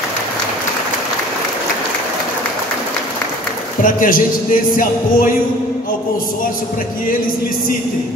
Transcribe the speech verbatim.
para que a gente dê esse apoio ao consórcio para que eles licitem.